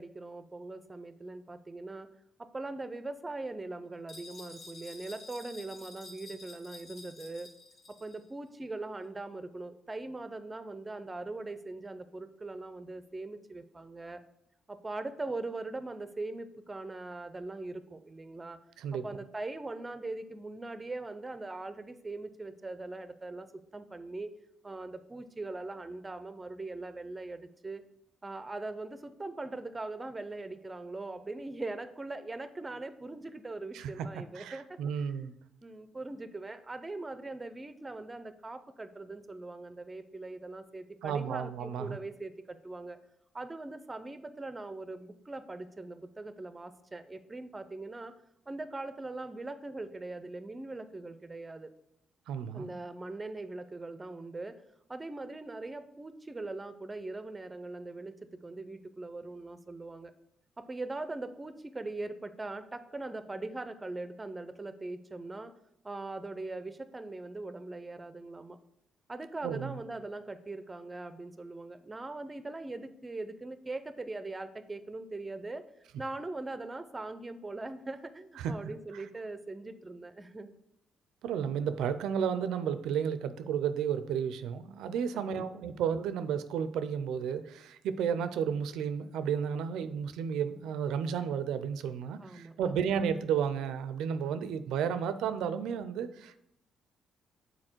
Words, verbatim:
அடிக்கிறோம் பொங்கல் சமயத்துலன்னு பார்த்தீங்கன்னா, அப்பலாம் அந்த விவசாய நிலங்கள் அதிகமா இருக்கும் இல்லையா? நிலத்தோட நிலமா தான் வீடுகள் எல்லாம் இருந்தது. அப்ப இந்த பூச்சிகள்லாம் அண்டாம இருக்கணும். தை மாதம் தான் வந்து அந்த அறுவடை செஞ்சு அந்த பொருட்களெல்லாம் வந்து சேமிச்சு வைப்பாங்க. அப்ப அடுத்த ஒரு வருடம் அந்த சேமிப்புக்கான அதெல்லாம் இருக்கும் இல்லைங்களா? அப்ப கண்டிப்பா. அந்த தை ஒன்றாம் தேதிக்கு முன்னாடியே வந்து அந்த ஆல்ரெடி சேமிச்சு வச்சதெல்லாம் இடத்தெல்லாம் சுத்தம் பண்ணி, அ அந்த பூச்சிகளெல்லாம் அண்டாம மறுபடியும் எல்லாம் வெள்ளை அடிச்சு, அ அத வந்து சுத்தம் பண்றதுக்காக தான் வெள்ளை அடிக்கிறாங்களோ! அப்படின்னு எனக்குள்ள எனக்கு நானே புரிஞ்சுகிட்ட ஒரு விஷயம் தான் இது. ம். ம் புரிஞ்சுக்குவேன். அதே மாதிரி அந்த வீட்ல வந்து அந்த காப்பு கட்டுறதுன்னு சொல்லுவாங்க. அந்த வேப்பிலை இதெல்லாம் சேர்த்தி ஆமா, கடிகாரத்தையும் ஆமாமா. கூடவே சேர்த்தி கட்டுவாங்க. அது வந்து சமீபத்தில நான் ஒரு புக்ல படிச்சிருந்தேன். புத்தகத்தில வாசிச்சேன். எப்படின்னு பார்த்தீங்கன்னா, அந்த காலத்துலலாம் விளக்குகள் கிடையாது இல்ல. மின் விளக்குகள் கிடையாது. ஆமா. அந்த மண்ணெண்ணெய் விளக்குகள் தான் உண்டு. அதே மாதிரி நெறைய பூச்சிகள் எல்லாம் கூட இரவு நேரங்கள்ல அந்த வெளிச்சத்துக்கு வந்து வீட்டுக்குள்ள வரும்லாம் சொல்லுவாங்க. அப்ப ஏதாவது அந்த பூச்சிக்கடி ஏற்பட்டா, டக்குனு அந்த படிகார கல்ல எடுத்து அந்த இடத்துல தேய்ச்சோம்னா, ஆ அதோடைய விஷத்தன்மை வந்து உடம்புல ஏறாதுங்களாமா. ஓ! அதுக்காக தான் வந்து அதெல்லாம் கட்டியிருக்காங்க அப்படின்னு சொல்லுவாங்க. நான் வந்து இதெல்லாம் எதுக்கு? எதுக்குன்னு கேட்க தெரியாது. யார்ட்ட கேட்கணும்னு தெரியாது. நானும் வந்து அதெல்லாம் சாங்கியம் போல அப்படின்னு சொல்லிட்டு செஞ்சுட்டுருந்தேன். பரவால்ல. நம்ம இந்த பழக்கங்கள வந்து நம்ம பிள்ளைங்களுக்கு கத்துக் குடுக்குறதே ஒரு பெரிய விஷயம். அதே சமயம் ம். இப்ப வந்து நம்ம ஸ்கூல் படிக்கும்போது, இப்ப யாருனாச்சும் ஒரு முஸ்லீம் அப்படி இருந்தாங்கன்னா, முஸ்லீம் எம் அ ரம்ஜான் வருது அப்படின்னு சொன்னா, ஆமா. "அ பிரியாணி எடுத்துட்டு வாங்க" அப்படின்னு நம்ம வந்து வேற மதத்தா இருந்தாலுமே வந்து